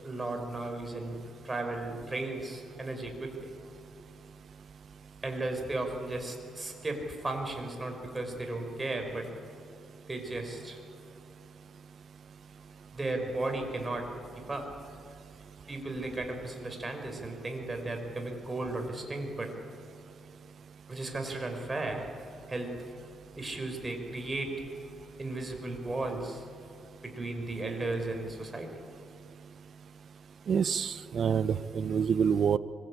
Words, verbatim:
loud noise and travel drains energy quickly. Elders, they often just skip functions, not because they don't care, but they just, their body cannot keep up. People, they kind of misunderstand this and think that they are becoming cold or distinct, but which is considered unfair. Health issues, they create invisible walls between the elders and society. Yes, and invisible wall.